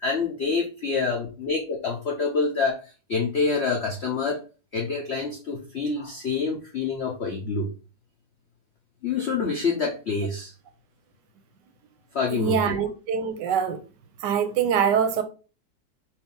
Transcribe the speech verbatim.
and they feel, make a comfortable the entire uh, customer, entire clients to feel same feeling of a igloo. You should visit that place, Foggy Yeah, Mountain. I think uh, I think I also